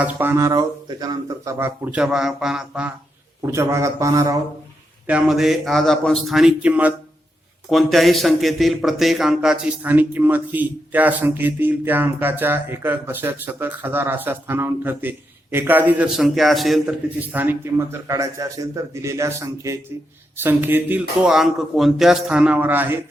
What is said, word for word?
आज पाहणार आहोत, त्याच्यानंतरचा भाग पुढच्या भाग पाहणार पा पुढच्या भागात पाहणार आहोत. त्यामध्ये आज आपण स्थानिक किंमत, कोणत्याही संख्येतील प्रत्येक अंकाची स्थानिक किंमत ही त्या संख्येतील त्या अंकाच्या एकक, दशक, शतक, हजार अशा स्थानावरून ठरते. एखादी जर संख्या असेल तर तिची स्थानिक किंमत जर काढायची असेल तर दिलेल्या संख्येची संख्येतील तो अंक कोणत्या स्थानावर आहे